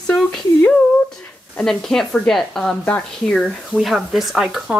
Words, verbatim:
So cute. And then can't forget, um, back here, we have this iconic